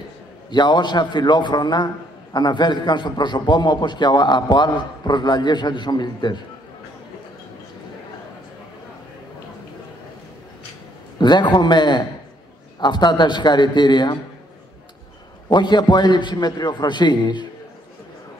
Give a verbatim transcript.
για όσα φιλόφρονα αναφέρθηκαν στο πρόσωπό μου, όπως και από άλλους προσλαλήσαντες ομιλητές. Δέχομαι αυτά τα συγχαρητήρια, όχι από έλλειψη μετριοφροσύνης,